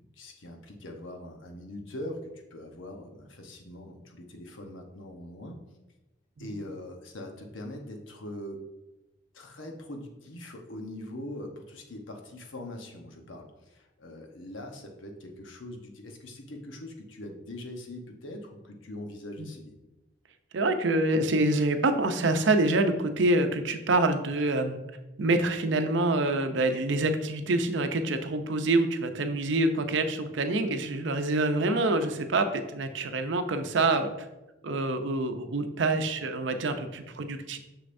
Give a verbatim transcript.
Ce qui implique avoir un un minuteur que tu peux avoir, bah, facilement dans tous les téléphones maintenant au moins et heu, ça va te permettre d'être, heu, très productif au niveau, heu, pour tout ce qui est partie formation, je parle. Heu, là, ça peut être quelque chose d'utile. Est-ce que c'est quelque chose que tu as déjà essayé peut-être ou que tu envisages d'essayer? C'est vrai que c'est j'avais pas pensé à ça déjà, le côté, heu, que tu parles de, heu, mettre finalement, heu, bah, les activités aussi dans lesquelles tu vas te reposer, où tu vas t'amuser, heu, quand quand même sur le planning et je le réserve vraiment, je sais pas, peut-être naturellement comme ça, heu, aux aux tâches, on va dire un peu plus productives.